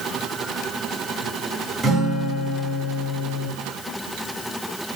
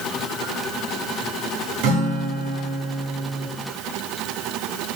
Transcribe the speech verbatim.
(no speech)